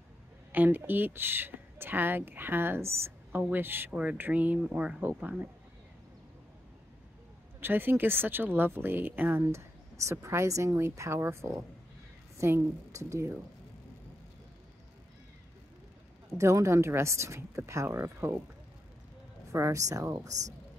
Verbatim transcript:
And each tag has a wish or a dream or a hope on it, which I think is such a lovely and surprisingly powerful thing to do. Don't underestimate the power of hope for ourselves